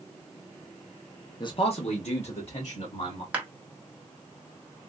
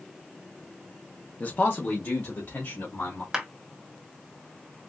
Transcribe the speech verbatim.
This is possibly due to the tension of my mind.